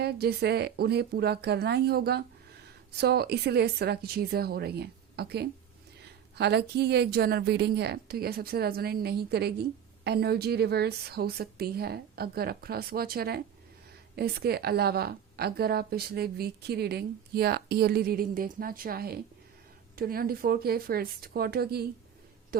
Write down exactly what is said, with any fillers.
है जिसे उन्हें पूरा करना ही होगा, सो इसीलिए इस तरह की चीजें हो रही हैं। ओके, हालांकि ये एक जनरल रीडिंग है तो ये सबसे रेजोनेट नहीं करेगी। एनर्जी रिवर्स हो सकती है अगर आप क्रॉस वॉचर हैं। इसके अलावा अगर आप पिछले वीक की रीडिंग या ईयरली रीडिंग देखना चाहें ट्वेंटी ट्वेंटी फोर के फर्स्ट क्वार्टर की, तो